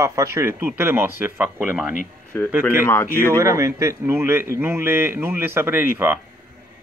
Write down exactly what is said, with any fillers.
Faccio vedere tutte le mosse che fa con le mani, sì, perché io tipo... veramente non le, non, le, non le saprei rifare.